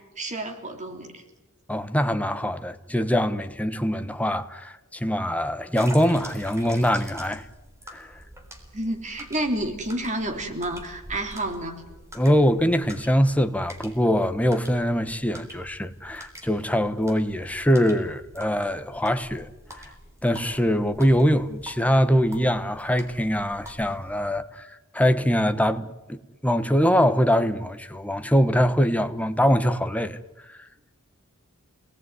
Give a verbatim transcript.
室外活动的人。哦，那还蛮好的。就这样每天出门的话，起码阳光嘛，阳光大女孩。那你平常有什么爱好呢？哦，我跟你很相似吧，不过没有分的那么细了，就是就差不多也是呃滑雪，但是我不游泳，其他都一样。然后 hiking 啊，像呃 hiking 啊，打网球的话，我会打羽毛球，网球我不太会，要网打网球好累。